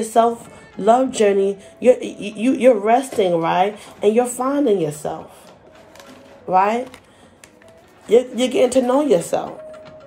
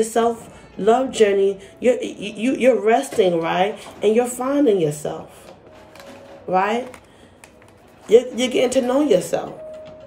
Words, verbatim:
self-love journey, you're, you, you're resting, right? And you're finding yourself, right? You're, you're getting to know yourself.